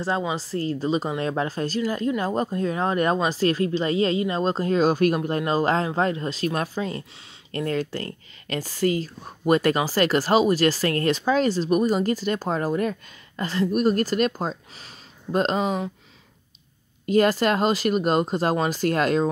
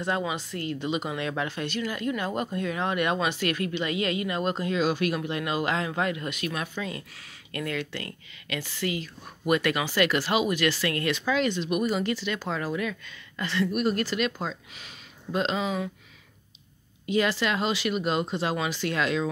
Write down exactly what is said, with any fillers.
Because I want to see the look on everybody's face. You're not, you're not welcome here and all that. I want to see if he'd be like, yeah, you're not welcome here. Or if he going to be like, no, I invited her. She my friend. And everything. And see what they going to say. Because Hope was just singing his praises. But we're going to get to that part over there. we're going to get to that part. But, um, yeah, I said I hope she'll go. Because I want to see how everyone.